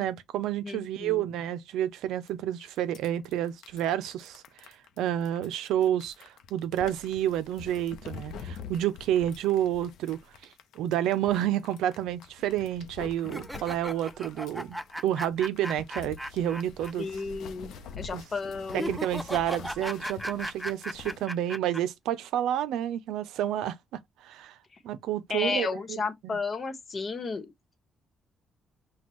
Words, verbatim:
É, porque como a gente viu, Uhum. né, a gente viu a diferença entre os, difere- eh, entre os diversos ah, shows, o do Brasil é de um jeito, né, o de U K é de outro, o da Alemanha é completamente diferente, aí o, qual é o outro do o Habib, né, que, é- que reúne todos Sim, é Japão. tecnicamente os árabes, é, o do Japão eu não cheguei a assistir também, mas esse pode falar, né, em relação à à cultura É, o dele. Japão, assim,